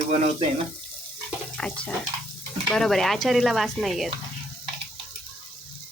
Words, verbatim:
बनवतोय ना. अच्छा बरोबर आहे, आचारीला वास नाही येत.